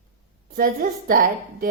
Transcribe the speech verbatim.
suggests that there